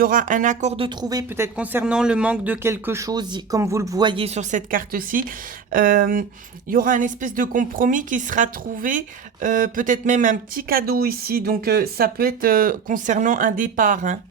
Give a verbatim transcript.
Il y aura un accord de trouver peut-être concernant le manque de quelque chose, comme vous le voyez sur cette carte-ci. Euh, il y aura une espèce de compromis qui sera trouvé, euh, peut-être même un petit cadeau ici. Donc, euh, ça peut être euh, concernant un départ, hein.